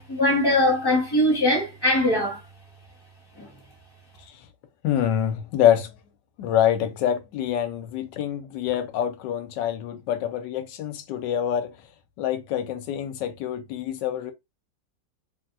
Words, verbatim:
wonder, confusion, and love. Hmm, that's right, exactly. And we think we have outgrown childhood, but our reactions today, our, like I can say, insecurities, our